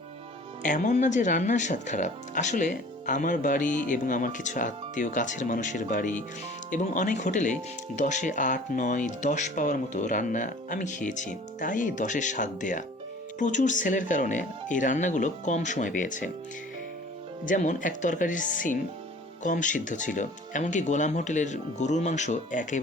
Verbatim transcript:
এমন না যে রান্নার স্বাদ খারাপ, আসলে আমার বাড়ি এবং আমার কিছু আত্মীয় কাছের মানুষের বাড়ি এবং অনেক হোটেলে দশে আট নয় দশ পাওয়ার মতো রান্না আমি খেয়েছি, তাই এই দশের স্বাদ দেয়া। প্রচুর সেলের কারণে এই রান্নাগুলো কম সময় পেয়েছে। যেমন এক তরকারির সিম কম সিদ্ধ ছিল, এমনকি গোলাম হোটেলের গরুর মাংস একেবারে